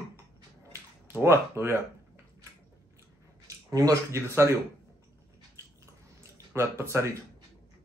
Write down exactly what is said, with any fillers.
Вот, ну я немножко недосолил. Надо подсолить.